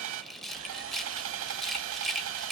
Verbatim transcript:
(no speech)